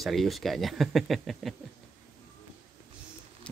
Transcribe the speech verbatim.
Serius kayaknya.